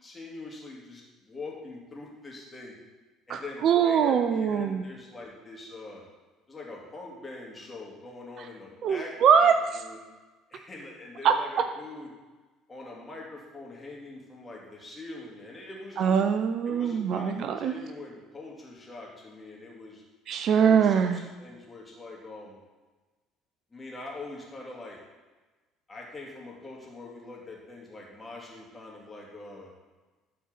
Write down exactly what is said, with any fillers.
continuously just walking through this thing. And then right at the end, Cool. there's like this uh there's like a punk band show going on in the back of that What? joint. And, and there's like a dude on a microphone hanging from like the ceiling. And it, it was just it Oh was my really a gosh. genuine culture shock to me. And it was one of those types Sure. of things where it's like um I mean I always kinda like I came from a culture where we looked at things like moshing kind of like uh